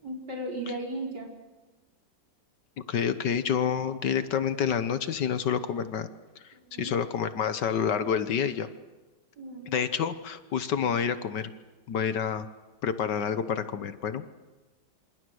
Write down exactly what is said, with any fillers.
pero y de ahí ya. Ok, ok, yo directamente en las noches sí no suelo comer nada. Sí suelo comer más a lo largo del día y ya. Mm. De hecho, justo me voy a ir a comer. Voy a ir a preparar algo para comer. Bueno.